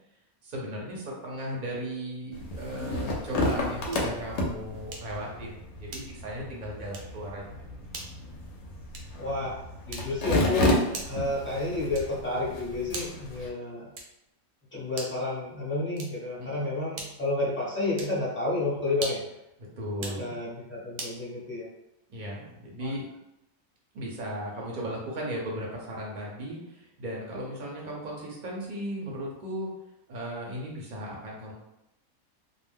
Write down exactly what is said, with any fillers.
Sebenarnya setengah dari, eee, cobaan itu udah kamu lewatin, jadi sisanya tinggal jalan keluar aja. Wah, gitu sih aku, eee, kayaknya juga tertarik juga sih, ya coba saran Abang nih gitu, karena memang kalau nggak dipaksa ya kita nggak tahu ya waktu itu ya, Betul. bisa bisa terjadi gitu ya. Iya, jadi Wah, bisa kamu coba lakukan ya beberapa saran tadi, dan kalau misalnya kamu konsisten sih menurutku, eee, ini bisa akan kamu